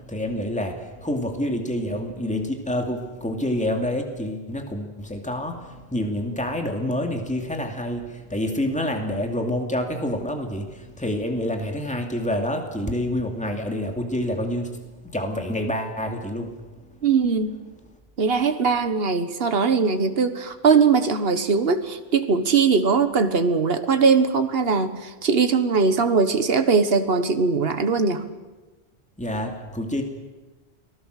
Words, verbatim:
thì em nghĩ là khu vực dưới địa chi dạo địa chi uh, Củ Chi ngày hôm nay chị nó cũng sẽ có nhiều những cái đổi mới này kia khá là hay, tại vì phim nó làm để promote cho cái khu vực đó mà chị. Thì em nghĩ là ngày thứ hai chị về đó, chị đi nguyên một ngày ở địa đạo Củ Chi là coi như trọn vẹn ngày ba của chị luôn. Ừ. Đấy là hết ba ngày, sau đó thì ngày thứ tư. Ơ nhưng mà chị hỏi xíu với, đi Củ Chi thì có cần phải ngủ lại qua đêm không, hay là chị đi trong ngày xong rồi chị sẽ về Sài Gòn chị ngủ lại luôn nhỉ? Dạ, Củ Chi